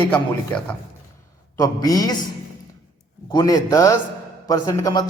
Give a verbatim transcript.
का मूल्य क्या था। तो बीस गुने दस परसेंट का मतलब